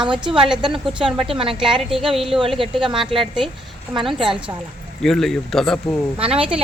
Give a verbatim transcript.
ఆమె వచ్చి వాళ్ళిద్దరిని కూర్చొని బట్టి మనం క్లారిటీగా వీళ్ళు వాళ్ళు గట్టిగా మాట్లాడితే మనం తేల్చాలి. దాదాపు మనమైతే